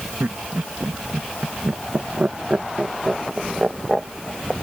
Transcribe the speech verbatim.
(no speech)